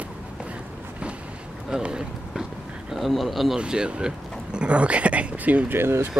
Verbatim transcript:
I don't know. I'm not, I'm not a janitor. Okay. Team of janitors.